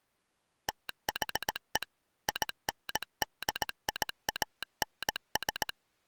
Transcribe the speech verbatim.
(no speech)